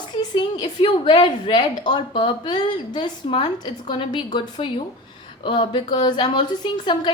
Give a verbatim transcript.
Seeing if you wear red or purple this month, it's gonna be good for you, uh, because I'm also seeing some kind